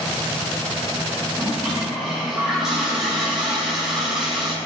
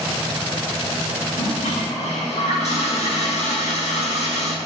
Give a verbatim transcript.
(no speech)